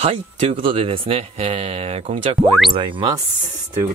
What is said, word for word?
はい。ということでですね、えー、こんにちは、光栄でございます。という